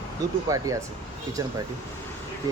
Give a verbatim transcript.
দুটো পার্টি আছে kitchen party.